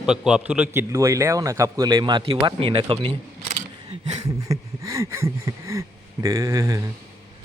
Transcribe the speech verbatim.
ประกอบธุรกิจรวยแล้วนะครับก็เลยมาที่วัดนี่นะครับนี่เด้อ